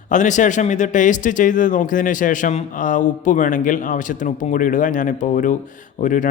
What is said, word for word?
അതിനുശേഷം ഇത് ടേസ്റ്റ് ചെയ്ത് നോക്കിയതിന് ശേഷം ഉപ്പ് വേണമെങ്കിൽ ആവശ്യത്തിന് ഉപ്പും കൂടി ഇടുക. ഞാനിപ്പോൾ ഒരു ഒരു